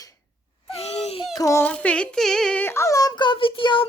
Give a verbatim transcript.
Konfeti. Allah'ım konfeti yağmur.